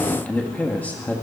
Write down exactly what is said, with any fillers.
and the Paris had